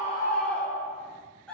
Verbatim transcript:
(no speech)